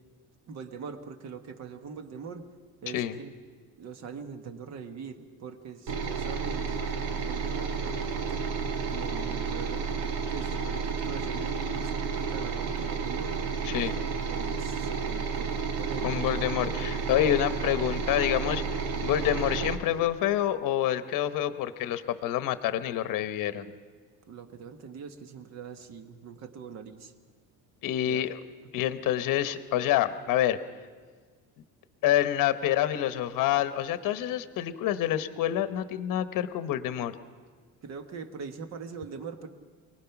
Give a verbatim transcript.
Voldemort, porque lo que pasó con Voldemort es Sí. que lo están intentando revivir, porque supuestamente eh, pues supone que el profesor X mata a la mamá de Voldemort Sí, y se conectó con con él. Voldemort. Oye, una pregunta, digamos, ¿Voldemort siempre fue feo o él quedó feo porque los papás lo mataron y lo revivieron? Por lo que tengo entendido es que siempre era así, nunca tuvo nariz. Y Y, ya. y entonces, o sea, a ver, en la piedra filosofal, o sea, todas esas películas de la escuela no tienen nada que ver con Voldemort. Creo que por ahí se aparece Voldemort,